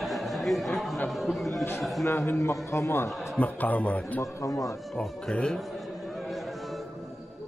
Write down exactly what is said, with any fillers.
احنا كل اللي شفناه المقامات. مقامات مقامات اوكي.